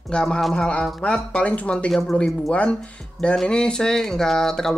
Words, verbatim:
nggak mahal-mahal amat, paling cuma tiga puluh ribuan, dan ini saya nggak terlalu